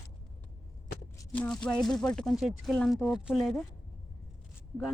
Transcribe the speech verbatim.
నాకు బైబిల్ పట్టుకొని చర్చికి వెళ్ళినంత ఒప్పు లేదు.